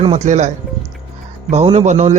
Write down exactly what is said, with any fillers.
म्हटलेलं आहे. भाऊने बनवले